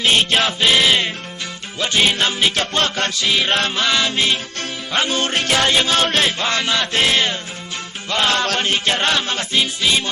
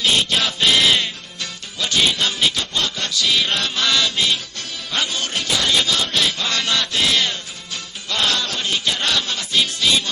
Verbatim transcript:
ni jafe watinam ni kapuakan siramami anguri kaya ngaulay panater bawa ni cara mga simsimo